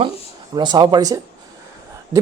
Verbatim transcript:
আপোনাৰ চাব পাৰিছে